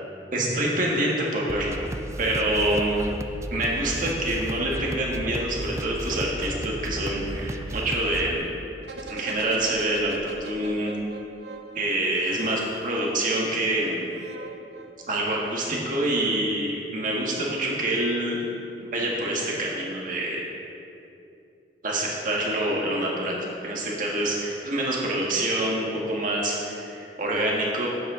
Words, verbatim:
Estoy pendiente por verlo, pero me gusta que no le tengan miedo, sobre todo estos artistas que son mucho de, en general se ve el autotune, eh, es más producción que algo acústico, y me gusta mucho que él vaya por este camino de aceptar lo, lo natural. En este caso es menos producción, un poco más orgánico.